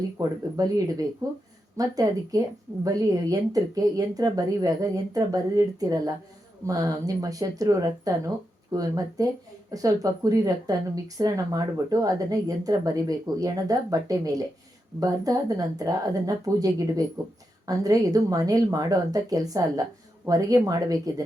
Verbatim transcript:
ಬಲಿ ಕೊಡ ಬಲಿ ಇಡಬೇಕು. ಮತ್ತು ಅದಕ್ಕೆ ಬಲಿ ಯಂತ್ರಕ್ಕೆ ಯಂತ್ರ ಬರಿವಾಗ ಯಂತ್ರ ಬರೆದಿಡ್ತಿರಲ್ಲ ಮ ನಿಮ್ಮ ಶತ್ರು ರಕ್ತನೂ ಮತ್ತು ಸ್ವಲ್ಪ ಕುರಿ ರಕ್ತನೂ ಮಿಶ್ರಣ ಮಾಡಿಬಿಟ್ಟು ಅದನ್ನು ಯಂತ್ರ ಬರಿಬೇಕು ಎಣದ ಬಟ್ಟೆ ಮೇಲೆ. ಬರೆದಾದ ನಂತರ ಅದನ್ನು ಪೂಜೆಗಿಡಬೇಕು. ಅಂದರೆ ಇದು ಮನೇಲಿ ಮಾಡೋ ಅಂಥ ಕೆಲಸ ಅಲ್ಲ, ಹೊರಗೆ ಮಾಡಬೇಕಿದೆ.